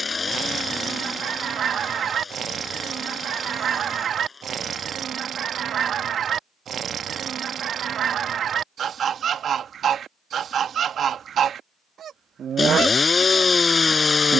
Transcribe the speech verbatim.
(no speech)